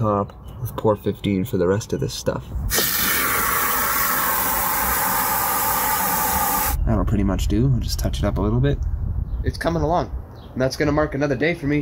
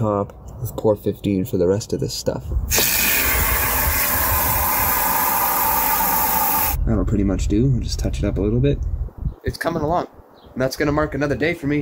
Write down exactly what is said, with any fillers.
top with port fifteen for the rest of this stuff. That'll pretty much do. I'll just touch it up a little bit. It's coming along. And that's gonna mark another day for me.